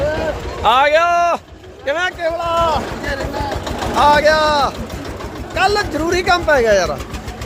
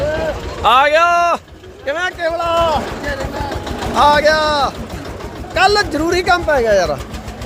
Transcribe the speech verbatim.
ਆ ਗਿਆ ਕਿਵੇਂ ਕੇਵਲਾ ਆ ਗਿਆ ਕੱਲ ਜ਼ਰੂਰੀ ਕੰਮ ਪੈ ਗਿਆ ਯਾਰ